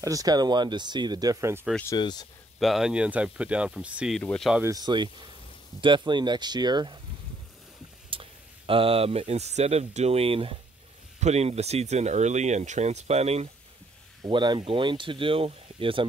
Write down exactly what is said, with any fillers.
I just kind of wanted to see the difference versus the onions I put down from seed, which obviously definitely next year, um, instead of doing putting the seeds in early and transplanting, what I'm going to do is I'm